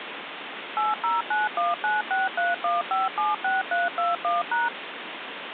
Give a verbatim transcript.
(no speech)